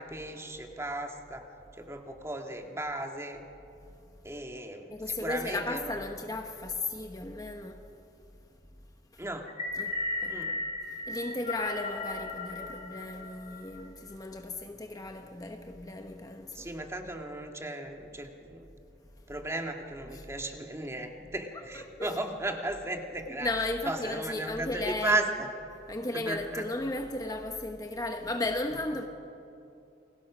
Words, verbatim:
pesce, pasta, cioè proprio cose base. E in queste cose la pasta non ti dà fastidio almeno? No. Mm. L'integrale magari può dare problemi, se si mangia pasta integrale può dare problemi, penso. Sì, ma tanto non c'è, c'è il problema che non mi piace per niente. No, la pasta integrale. No, infatti non sì, anche lei, anche lei mi ha detto non mi mettere la pasta integrale, vabbè non tanto